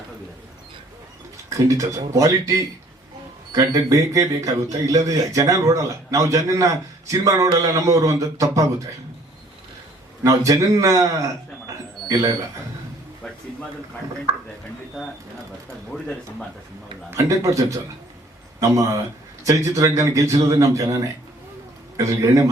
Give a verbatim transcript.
ಖಂಡಿತ sir, quality content ಬೇಕೇ ಬೇಕಾಗುತ್ತೆ. ಇಲ್ಲದೆ ಜನ ನೋಡಲ್ಲ. ನಾವು ಜನನ ಸಿನಿಮಾ ನೋಡಲ್ಲ ನಮ್ಮವರು ಅಂತ ತಪ್ಪಾಗುತ್ತೆ. ನಾವು ಜನನ ಇಲ್ಲ ಇಲ್ಲ ಹಂಡ್ರೆಡ್ ಪರ್ಸೆಂಟ್ ಸರ್. ನಮ್ಮ ಚಲನಚಿತ್ರರಂಗನ ಗೆಲ್ಸಿರೋದು ನಮ್ಮ ಜನನೇ, ಅದ್ರಲ್ಲಿ ಎಣ್ಣೆ